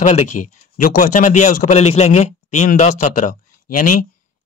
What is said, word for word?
तो पहले देखिए जो क्वेश्चन में दिया है उसको पहले लिख लेंगे तीन दस सत्रह, यानी